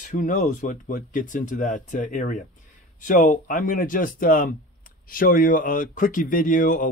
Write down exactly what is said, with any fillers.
who knows what, what gets into that uh, area. So I'm going to just um, show you a quickie video of